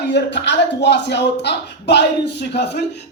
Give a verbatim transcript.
ከአለት ዋስ ያወጣ ባይርን ሲከፍል